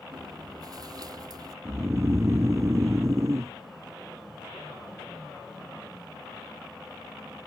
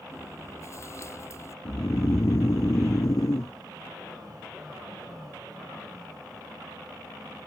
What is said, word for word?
(no speech)